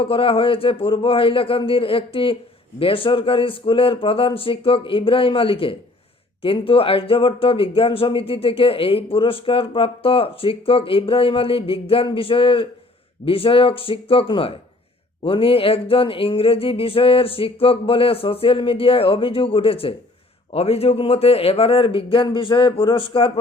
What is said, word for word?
করা হয়েছে পূর্ব হাইলাকান্দির একটি বেসরকারি স্কুলের প্রধান শিক্ষক ইব্রাহিম আলীকে। কিন্তু আর্যভট্ট বিজ্ঞান সমিতি থেকে এই পুরস্কারপ্রাপ্ত শিক্ষক ইব্রাহিম আলী বিজ্ঞান বিষয়ের বিষয়ক শিক্ষক নয়, উনি একজন ইংরেজি বিষয়ের শিক্ষক বলে সোশ্যাল মিডিয়ায় অভিযোগ উঠেছে। অভিযোগ মতে এবারের বিজ্ঞান বিষয়ে পুরস্কার